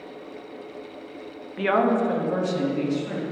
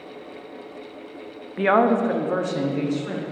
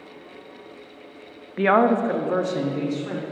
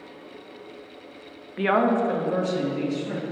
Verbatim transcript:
The art of conversing these friends.